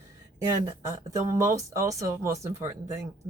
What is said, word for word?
And uh, the most, also most important thing,